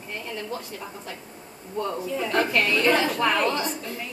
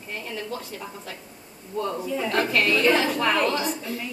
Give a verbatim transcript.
Okay, and then watching it back, I was like, whoa, yeah, okay, wow. Amazing.